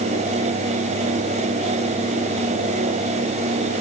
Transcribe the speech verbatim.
(no speech)